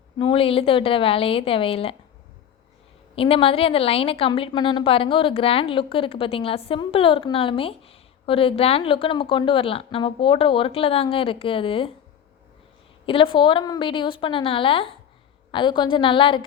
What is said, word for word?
நூல் இழுத்து விட்டுற வேலையே தேவையில்லை. இந்த மாதிரி அந்த லைனை கம்ப்ளீட் பண்ணணும்னு பாருங்கள். ஒரு கிராண்ட் லுக் இருக்குது பார்த்தீங்களா? சிம்பிள் ஒர்க்குனாலுமே ஒரு கிராண்ட் லுக்கு நம்ம கொண்டு வரலாம். நம்ம போடுற ஒர்க்கில் தாங்க இருக்குது அது. இதில் ஃபோர் எம்எம் பீடு யூஸ் பண்ணனால அது கொஞ்சம் நல்லா இருக்குது.